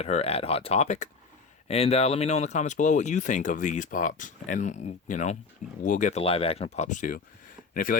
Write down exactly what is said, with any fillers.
her at Hot Topic. And uh, let me know in the comments below what you think of these pops. And, you know, we'll get the live action pops too. And if you like